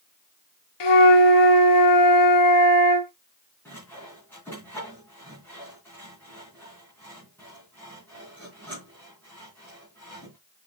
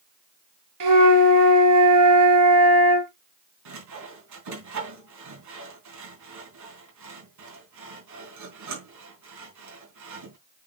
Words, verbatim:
(no speech)